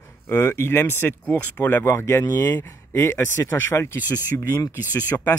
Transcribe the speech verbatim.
Euh, il aime cette course pour l'avoir gagnée. Et c'est un cheval qui se sublime, qui se surpasse.